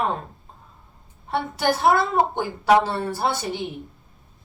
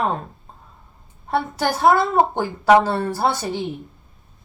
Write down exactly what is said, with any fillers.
한테 사랑받고 있다는 사실이